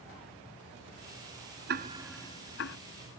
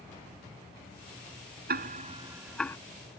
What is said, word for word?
(no speech)